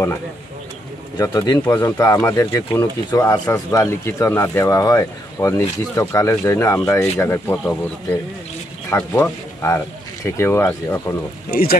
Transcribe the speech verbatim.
না যতদিন পর্যন্ত আমাদেরকে কোনো কিছু আশ্বাস বা লিখিত না দেওয়া হয় অনির্দিষ্টকালের জন্য আমরা এই জায়গায় পথ অবরোধে থাকবো আর থেকেও আছি এখনো।